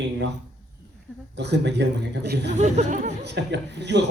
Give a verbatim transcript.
เองเนาะก็ขึ้นมาเยอะเหมือนกันครับพี่ใช่ครับ